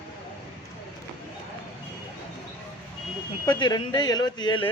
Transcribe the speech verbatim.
முப்பத்தி ரெண்டு எழுபத்தி ஏழு